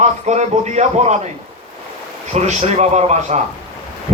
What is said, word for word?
কাজ করে বদিয়া পরানে সুরেশ্বরী বাবার বাসা।